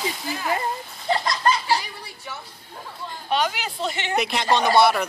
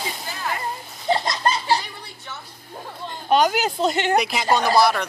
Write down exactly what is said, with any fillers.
Did they really jump? Obviously. They can't go in the water.